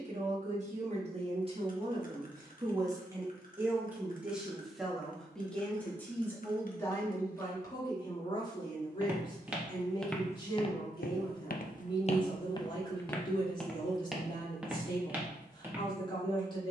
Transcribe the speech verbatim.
it all good-humoredly until one of them, who was an ill-conditioned fellow, began to tease old Diamond by poking him roughly in the ribs and making general game of him. Mimi's a little likely to do it as the oldest man in the stable. How's the governor today?